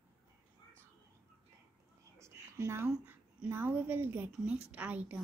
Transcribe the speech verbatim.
Now, now we will get next item.